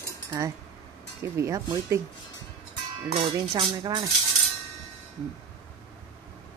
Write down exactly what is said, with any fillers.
Đây, cái vị hấp mới tinh rồi bên trong đây các bác này.